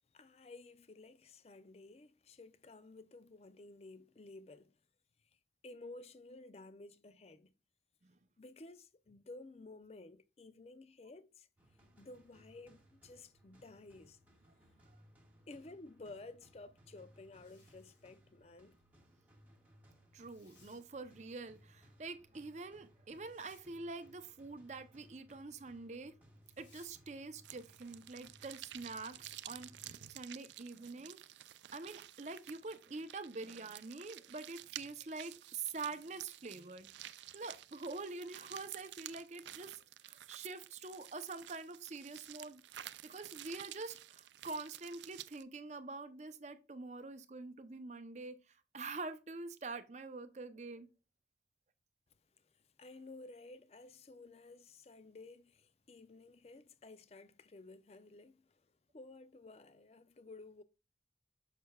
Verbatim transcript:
I feel like Sunday should come with a warning lab- label, emotional damage ahead. Because the moment evening hits, the vibe just dies. Even birds stop chirping out of respect, man. True, no, for real. Like even even I feel like the food that we eat on Sunday, it just tastes different. Like the snacks on Sunday evening. I mean, like you could eat a biryani, but it feels like sadness flavored. The whole universe, I feel like it just shifts to a, some kind of serious mode because we are just constantly thinking about this that tomorrow is going to be Monday. I have to start my work again. I know, right? As soon as Sunday evening hits, I start cribbing. I'm like, what? Why? I have to go to work.